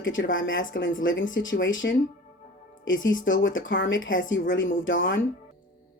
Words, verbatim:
Look at your Divine Masculine's living situation. Is he still with the karmic? Has he really moved on?